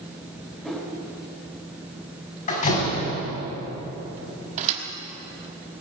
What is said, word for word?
(no speech)